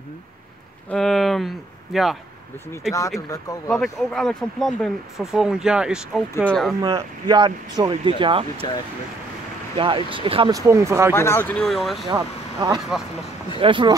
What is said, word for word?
Mm-hmm. um, ja. Dus nitraat en koolgas. Wat ik ook eigenlijk van plan ben voor volgend jaar is ook uh, om... Uh, ja, sorry, dit ja, jaar. Dit jaar eigenlijk. Ja, ik, ik ga met sprongen vooruit. Bijna oud en nieuw, jongens. Ja. Ah. Ik wacht nog. Even nog.